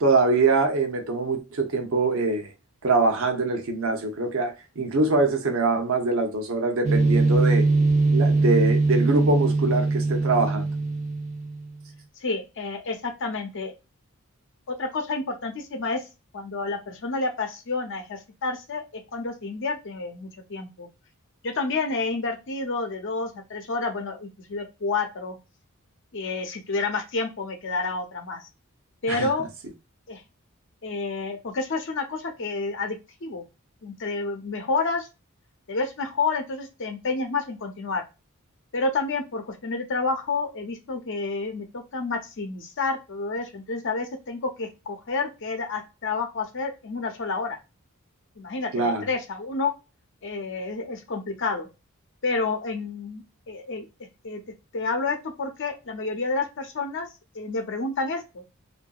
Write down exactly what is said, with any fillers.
todavía eh, me tomo mucho tiempo eh, trabajando en el gimnasio. Creo que a- incluso a veces se me van más de las dos horas dependiendo de, la- de- del grupo muscular que esté trabajando. Sí, eh, exactamente. Otra cosa importantísima es cuando a la persona le apasiona ejercitarse, es cuando se invierte mucho tiempo. Yo también he invertido de dos a tres horas, bueno, inclusive cuatro. Eh, si tuviera más tiempo me quedará otra más. Pero, Sí. eh, eh, porque eso es una cosa que adictivo. Entre mejoras, te ves mejor, entonces te empeñas más en continuar. Pero también por cuestiones de trabajo he visto que me toca maximizar todo eso. Entonces a veces tengo que escoger qué a- trabajo hacer en una sola hora. Imagínate, de Claro. tres a uno eh, es complicado. Pero en, eh, eh, eh, te, te hablo de esto porque la mayoría de las personas eh, me preguntan esto.